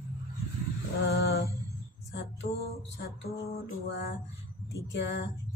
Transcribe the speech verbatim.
uh, satu satu dua tiga